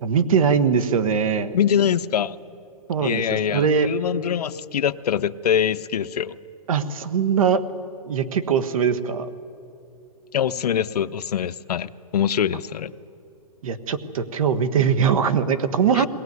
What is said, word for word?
見てないんですよね。見てないんですか？そうなんですよ。いやいやいや、ヒューそれ、マンドラマ好きだったら絶対好きですよ。あ、そんな、いや、結構おすすめですか？いや、おすすめです。おすすめです。はい。面白いです、あれ。いや、ちょっと今日見てみようかな。なんかトム・ハン